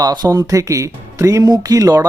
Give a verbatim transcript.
আসন থেকে ত্রিমুখী লড়াই